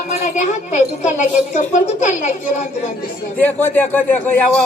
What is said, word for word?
देखो देखो देखो